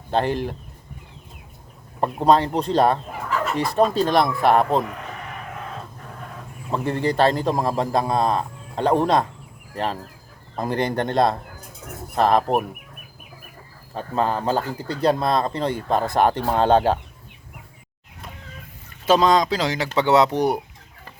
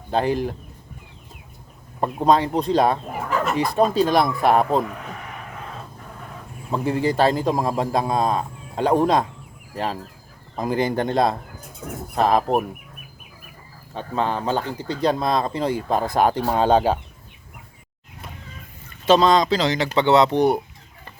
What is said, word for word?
Dahil pag kumain po sila, is kaunti na lang sa hapon. Magbibigay tayo nito mga bandang uh, alauna. Yan, pang merienda nila sa hapon. At ma malaking tipid yan mga Kapinoy para sa ating mga alaga. Ito mga Kapinoy, nagpagawa po